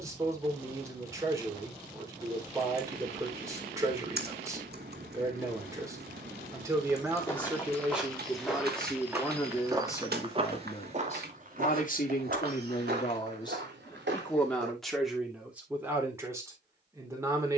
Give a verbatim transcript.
disposable means in the Treasury will apply to the purchase of Treasury notes bearing no interest until the amount in circulation did not exceed one hundred seventy-five million dollars, not exceeding twenty million dollars, equal amount of Treasury notes without interest and denominated